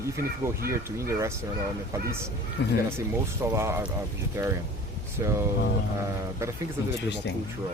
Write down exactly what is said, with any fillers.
Even if you go here to Indian restaurant or Nepalese, mm-hmm. you're gonna see most of our are, are vegetarian. So, uh, uh, but I think it's a little bit more cultural.